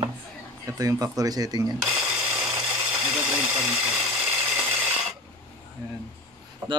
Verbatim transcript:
Ito yung factory setting niyan. Nag-drive pa rin siya. Ayan.